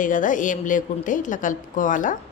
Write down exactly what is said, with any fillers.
కదా, ఏం లేకుంటే ఇట్లా కలుపుకోవాలా.